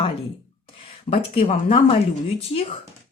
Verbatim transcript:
Батьки вам намалюють їх